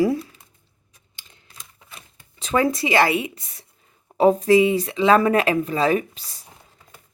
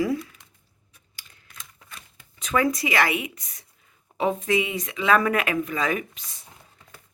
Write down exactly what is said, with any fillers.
twenty-eight of these laminate envelopes